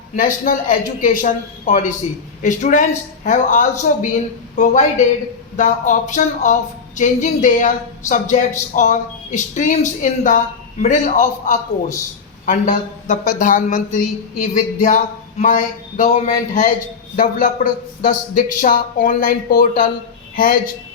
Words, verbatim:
national education policy. Students have also been provided the option of changing their subjects or streams in the middle of a course. Under the Pradhan Mantri E-Vidya, my government has developed the Diksha online portal, has